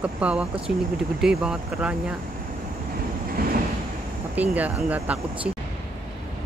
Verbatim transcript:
ke bawah ke sini gede-gede banget kerannya, tapi nggak nggak takut sih.